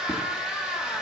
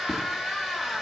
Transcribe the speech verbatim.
(no speech)